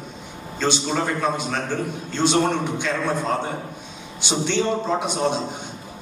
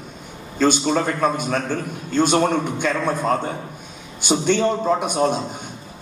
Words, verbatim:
He was School of Economics, London. He was the one who took care of my father. So they all brought us all up.